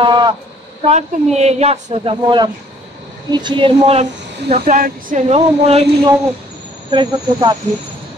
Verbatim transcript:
karta mi je jasno da moram ići jer moram napraviti sve novo, moram i novu pretplatnu karticu.